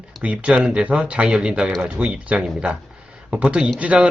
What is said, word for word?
그 입주하는 데서 장이 열린다고 해가지고 입주장입니다. 보통 입주장은